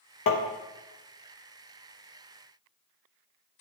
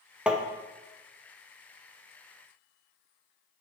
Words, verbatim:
(no speech)